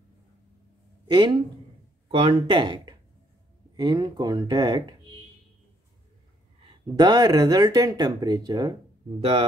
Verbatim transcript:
in contact, in contact, the resultant temperature, the